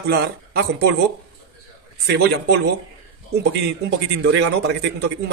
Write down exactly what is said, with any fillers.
Ajo en polvo, cebolla en polvo, un poquitín, un poquitín de orégano para que esté un toque, un